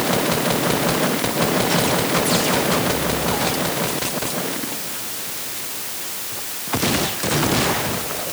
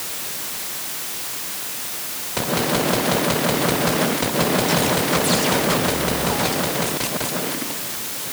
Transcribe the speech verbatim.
(no speech)